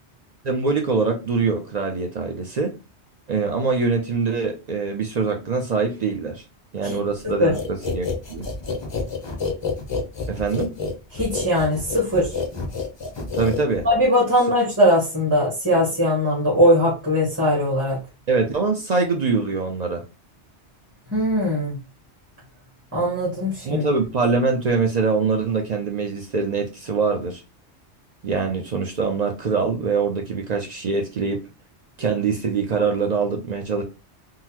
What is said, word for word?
Sembolik olarak duruyor kraliyet ailesi. Ee, ama yönetimde e, bir söz hakkına sahip değiller. Yani orası da Sıfır. demokrasiye yapılıyor. Efendim? Hiç yani sıfır. Tabii tabii. Tabii vatandaşlar aslında siyasi anlamda oy hakkı vesaire olarak. Evet ama saygı duyuluyor onlara. Hmm, anladım Ama şimdi. tabii parlamentoya mesela onların da kendi meclislerine etkisi vardır. Yani sonuçta onlar kral ve oradaki birkaç kişiyi etkileyip kendi istediği kararları aldırtmaya